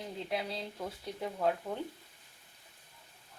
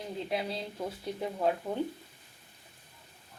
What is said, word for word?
Vitamin পুষ্টিতে ভরপুর।